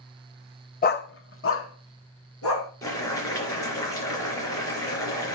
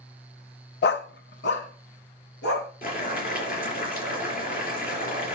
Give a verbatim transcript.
(no speech)